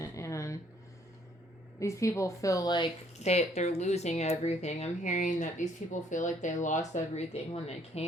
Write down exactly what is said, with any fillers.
and these people feel like they, they're losing everything. I'm hearing that these people feel like they lost everything when they came